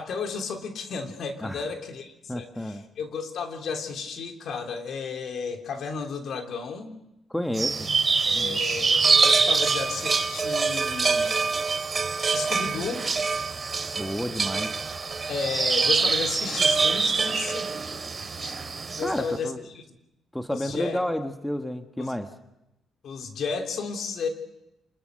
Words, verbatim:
Até hoje eu sou pequeno, né? Quando eu era criança, eu gostava de assistir, cara, é... Caverna do Dragão. Conheço. Eu gostava de assistir Scooby-Doo. Boa demais. É... Gostava de assistir Flintstones. Cara, tô, assistir... tô sabendo legal aí dos teus, hein? Que mais? Os Jetsons. É...